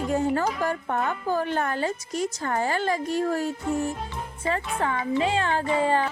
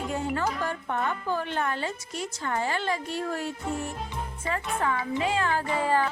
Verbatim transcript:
गहनों पर पाप और लालच की छाया लगी हुई थी। सच सामने आ गया।